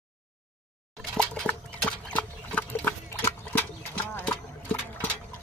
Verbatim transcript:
(no speech)